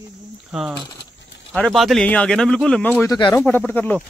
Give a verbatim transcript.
हाँ, अरे बादल यहीं आ गए ना बिल्कुल, मैं वही तो कह रहा हूँ, फटाफट कर लो।